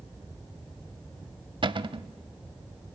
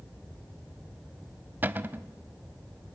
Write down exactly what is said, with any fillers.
(no speech)